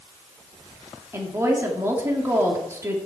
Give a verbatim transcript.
And voice of molten gold stood